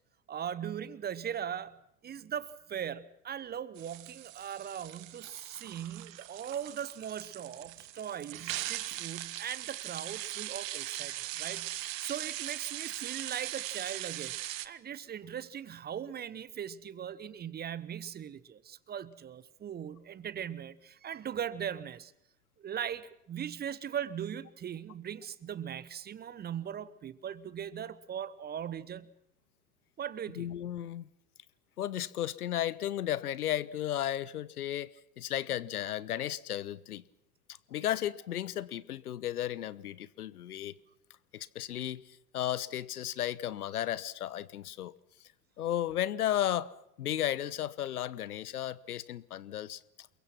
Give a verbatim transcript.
Uh, during Dashera is the fair. I love walking around to seeing all the small shops, toys, street food, and the crowd full of excitement. Right, so it makes me feel like a child again. And it's interesting how many festivals in India mix religions, cultures, food, entertainment, and togetherness. Like, which festival do you think brings the maximum number of people together for all region? What do you think? Mm, for this question, I think definitely I too, I should say it's like a Ja- Ganesh Chaudhary because it brings the people together in a beautiful way, especially uh, states is like uh, Maharashtra. I think so. Oh, when the big idols of uh, Lord Ganesha are placed in pandals,